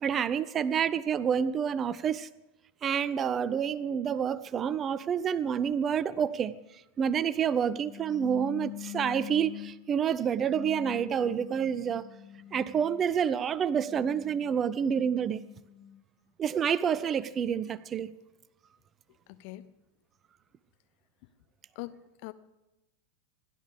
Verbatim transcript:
But having said that, if you're going to an office and uh, doing the work from office, then morning bird, okay. But then if you're working from home, it's I feel you know it's better to be a night owl because uh, at home there's a lot of disturbance when you're working during the day. This is my personal experience actually. Okay. Okay.